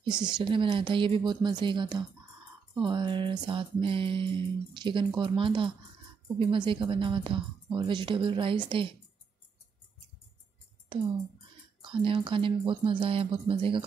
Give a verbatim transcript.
ये सिस्टर ने बनाया था, ये भी बहुत मज़े का था। और साथ में चिकन कौरमा था, वो भी मज़े का बना हुआ था, और वेजिटेबल राइस थे। तो खाने खाने में बहुत मज़ा आया, बहुत मज़े का